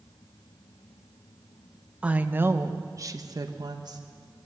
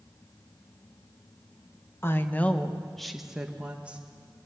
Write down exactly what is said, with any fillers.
"I know," she said once.